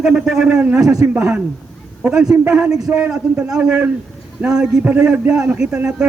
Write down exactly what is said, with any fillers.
Kamatuoran nasa simbahan. O ang simbahan igsoon atong tan-awon na gipadayag dia makita nato